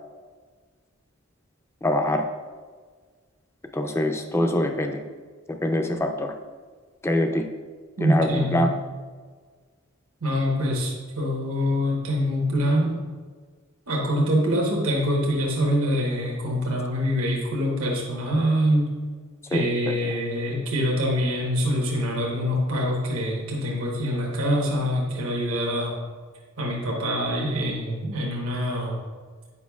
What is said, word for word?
trabajar. Entonces, todo eso depende, depende de ese factor. ¿Qué hay de ti? ¿Tienes algún Entiendo. plan? No, pues yo tengo un plan. A corto plazo tengo, tú ya sabes, lo de comprarme mi vehículo personal. Sí, Eh, quiero también solucionar algunos pagos que, que tengo aquí en la casa. Quiero ayudar a, a mi papá en, en una